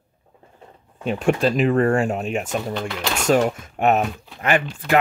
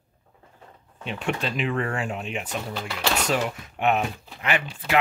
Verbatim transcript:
you know, put that new rear end on, you got something really good. So um, I've got